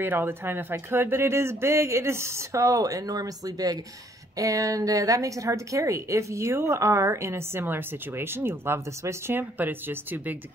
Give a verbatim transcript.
it all the time if I could, but it is big. It is so enormously big. And uh, that makes it hard to carry. If you are in a similar situation, you love the Swiss Champ, but it's just too big to